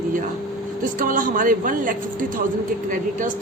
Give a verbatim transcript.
दिया, तो इसका मतलब हमारे वन लाख फिफ्टी थाउजेंड के क्रेडिटर्स